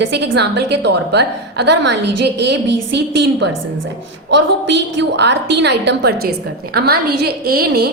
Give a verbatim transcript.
जैसे एक एग्जाम्पल के तौर पर अगर मान लीजिए ए बी सी तीन पर्सन हैं और वो पी क्यू आर तीन आइटम परचेज करते हैं। अब मान लीजिए ए ने